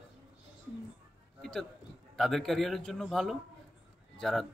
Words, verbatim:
এটা তাদের ক্যারিয়ারের জন্য ভালো, যারা